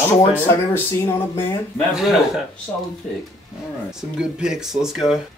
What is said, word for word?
shorts I've ever seen on a man. Matt Riddle. Solid pick. All right. Some good picks. Let's go.